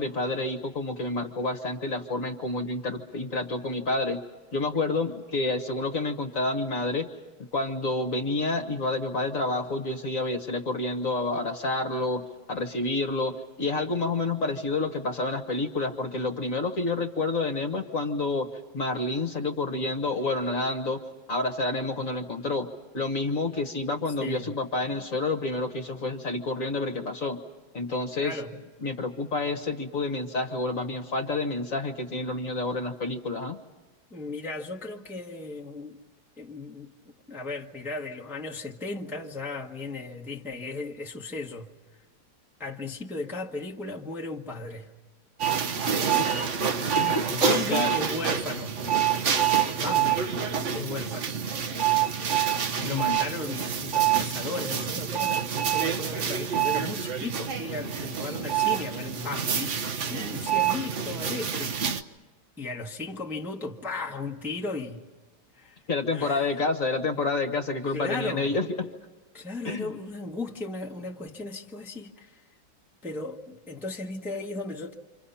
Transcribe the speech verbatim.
de padre e hijo como que me marcó bastante la forma en cómo yo interactué con mi padre. Yo me acuerdo que según lo que me contaba mi madre, cuando venía mi papá, mi papá de trabajo, yo enseguida salía corriendo a abrazarlo, a recibirlo, y es algo más o menos parecido a lo que pasaba en las películas, porque lo primero que yo recuerdo de Nemo es cuando Marlene salió corriendo, o bueno, nadando, a abrazar a Nemo cuando lo encontró. Lo mismo que Simba cuando sí. vio a su papá en el suelo, lo primero que hizo fue salir corriendo a ver qué pasó. Entonces, claro. me preocupa ese tipo de mensaje, o más bien falta de mensaje que tienen los niños de ahora en las películas. ¿eh? Mira, yo creo que, a ver, mira, de los años setenta ya viene Disney, es, es su sello. Al principio de cada película muere un padre. Es huérfano. Es huérfano. Lo mataron los cazadores. Y a los cinco minutos, ¡pah! Un tiro y... Era temporada de casa, era temporada de casa, ¿qué culpa claro, tenían ellos? Claro, era una angustia, una, una cuestión así que vos decís. Pero entonces, viste, ahí es donde yo